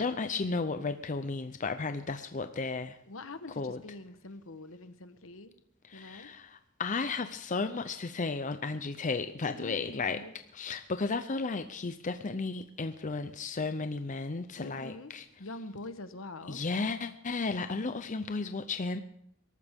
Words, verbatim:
I don't actually know what red pill means, but apparently that's what they're what happens called. To just being simple, living simply, you know? I have so much to say on Andrew Tate, by the way, like, because I feel like he's definitely influenced so many men to, mm-hmm. like... Young boys as well. Yeah, like, a lot of young boys watch him.